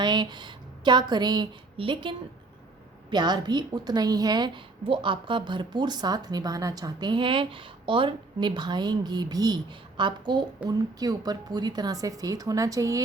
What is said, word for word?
क्या करें, लेकिन प्यार भी उतना ही है। वो आपका भरपूर साथ निभाना चाहते हैं और निभाएंगे भी। आपको उनके ऊपर पूरी तरह से फेथ होना चाहिए।